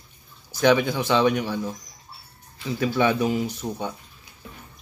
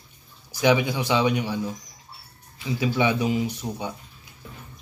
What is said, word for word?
Kasi kapit niya sausawan yung ano, yung templadong suka.